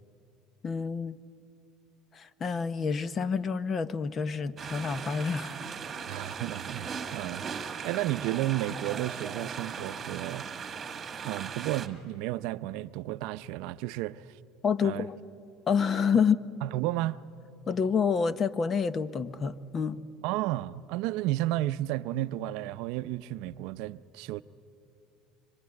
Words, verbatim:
嗯嗯，也是三分钟热度，就是头脑发热。嗯，哎，那你觉得美国的学校生活和，嗯，不过你你没有在国内读过大学啦，就是，我读呃，过，哦，啊，读过吗？我读过，我在国内也读本科。嗯，哦，啊，那那你相当于是在国内读完了，然后又又去美国再修。